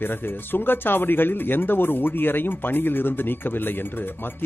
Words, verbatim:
பிறகு சுங்கச்சாவடிகளில் எந்த ஒரு ஊழியரையும் பணியில் இருந்து நீக்கவில்லை என்று மத்திய